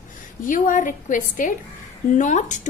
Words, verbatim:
You are requested not